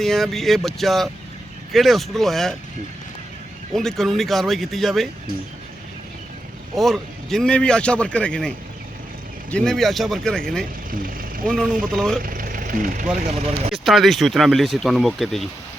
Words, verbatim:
ਆ ਵੀ ਇਹ ਬੱਚਾ ਕਿਹੜੇ ਹਸਪਤਾਲ ਹੋਇਆ ਉਹਦੀ ਕਾਨੂੰਨੀ ਕਾਰਵਾਈ ਕੀਤੀ ਜਾਵੇ ਔਰ ਜਿੰਨੇ ਵੀ ਆਸ਼ਾ ਵਰਕਰ ਹੈਗੇ ਨੇ ਜਿੰਨੇ ਵੀ ਆਸ਼ਾ ਵਰਕਰ ਹੈਗੇ ਨੇ ਉਹਨਾਂ ਨੂੰ ਮਤਲਬ ਦੁਬਾਰਾ ਕਰ ਦੁਬਾਰਾ ਇਸ ਤਰ੍ਹਾਂ ਦੀ ਸੂਚਨਾ ਮਿਲੀ ਸੀ ਤੁਹਾਨੂੰ ਮੌਕੇ ਤੇ ਜੀ?